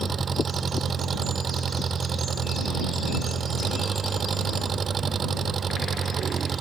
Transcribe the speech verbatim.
(no speech)